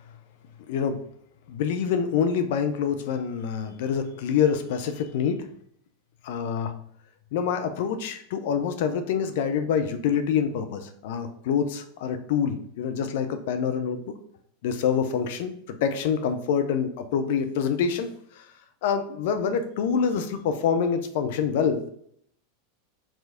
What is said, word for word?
you know, believe in only buying clothes when uh, there is a clear specific need. uh, you know, my approach to almost everything is guided by utility and purpose. Uh, clothes are a tool, you know, just like a pen or a notebook. They serve a function: protection, comfort, and appropriate presentation. Um, when, when a tool is still performing its function well,